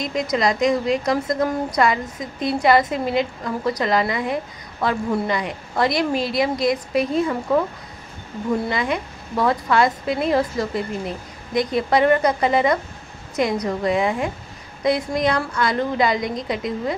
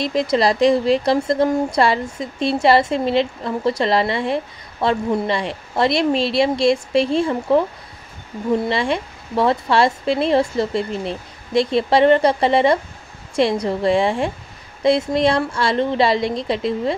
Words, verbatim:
पे चलाते हुए कम से कम चार से तीन चार से मिनट हमको चलाना है और भूनना है। और ये मीडियम गैस पे ही हमको भूनना है, बहुत फास्ट पे नहीं और स्लो पे भी नहीं। देखिए परवल का कलर अब चेंज हो गया है, तो इसमें हम आलू डाल देंगे कटे हुए।